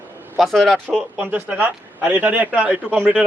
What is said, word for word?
পাঁচ হাজার আটশো পঞ্চাশ টাকা। আর এটারই একটা একটু কম রেটের